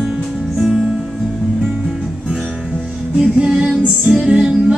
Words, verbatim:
You can sit in my